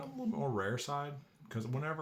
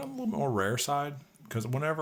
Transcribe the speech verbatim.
a little more rare side, because whenever